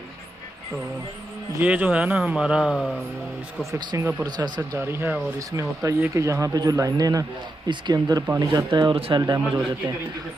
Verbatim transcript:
तो ये जो है ना हमारा इसको फिक्सिंग का प्रोसेस जारी है। और इसमें होता ये कि यहाँ पे जो लाइनें ना इसके अंदर पानी जाता है और सेल डैमेज हो जाते हैं।